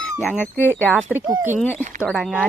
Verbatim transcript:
ഞങ്ങൾക്ക് രാത്രി കുക്കിംഗ് തുടങ്ങാൻ